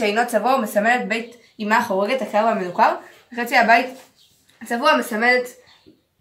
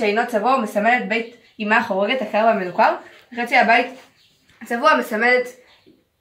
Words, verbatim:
שעינו צבוע מסמל את בית אמא החורגת, הקר והמנוכר. חצי הבית צבוע מסמל את